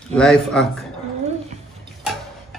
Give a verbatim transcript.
Life hack.